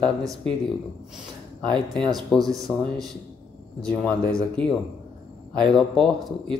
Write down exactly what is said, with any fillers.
nesse período. Aí tem as posições de uma dez aqui, ó, aeroporto e